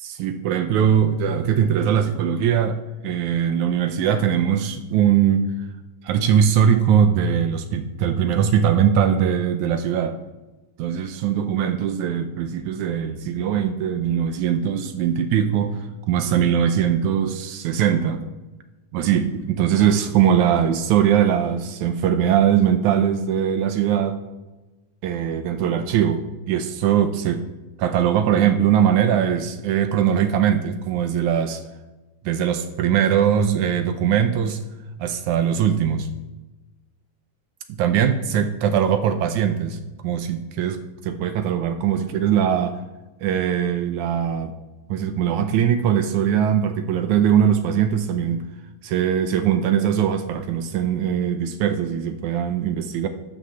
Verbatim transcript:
Sí, por ejemplo, ya que te interesa la psicología, eh, en la universidad tenemos un archivo histórico del, hospi- del primer hospital mental de, de la ciudad. Entonces son documentos de principios del siglo veinte, de mil novecientos veinte y pico, como hasta mil novecientos sesenta, o así. Entonces es como la historia de las enfermedades mentales de la ciudad eh, dentro del archivo. Y esto se cataloga, por ejemplo, de una manera es eh, cronológicamente, como desde las, desde los primeros eh, documentos hasta los últimos. También se cataloga por pacientes, como si quieres, se puede catalogar como si quieres la, eh, la, ¿cómo se dice? Como la hoja clínica o la historia en particular de, de uno de los pacientes, también se, se juntan esas hojas para que no estén eh, dispersas y se puedan investigar.